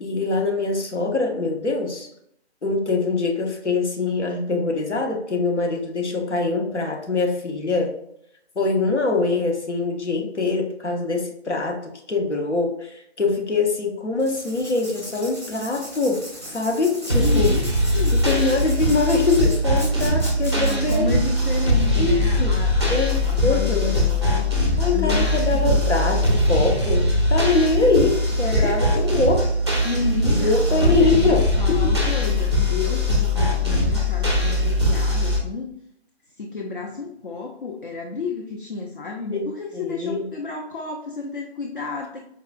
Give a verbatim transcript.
E lá na minha sogra, meu Deus, eu- teve um dia que eu fiquei assim, aterrorizada, porque meu marido deixou cair um prato, minha filha. Foi um auê, assim, o dia inteiro por causa desse prato que quebrou. Que eu fiquei assim, como assim, gente? É só um prato, sabe? Tipo, não tem nada demais, é só um prato quebrou. Como é diferente, né? A, Meu Deus. Aí o cara quebrava prato, copo, tava nem aí. Quebrava, quebrou. Eu tô nem Deixa eu te aí. falar uma coisa. Eu, quando na, na minha casa, quando eu era criada, assim, se quebrasse um copo, era a briga que tinha, sabe? Por que que você deixou Sim. quebrar o copo? Você não teve cuidado?